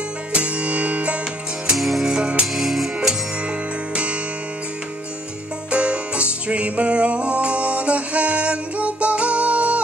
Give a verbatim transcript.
Streamer on a handlebar.